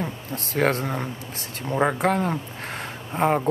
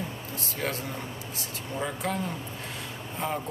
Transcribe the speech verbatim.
связанным с этим ураганом.